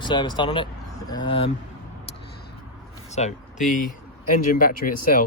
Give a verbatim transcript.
service done on it. Um, so the engine battery itself